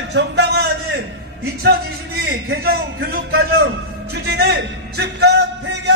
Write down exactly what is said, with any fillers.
정당화하는 이천이십이 개정 교육과정 추진을 즉각 폐기하겠습니다.